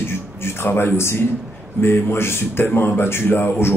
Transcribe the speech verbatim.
Du, du travail aussi, mais moi je suis tellement abattu là aujourd'hui.